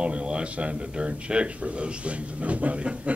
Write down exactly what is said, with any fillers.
Only I signed the darn checks for those things and nobody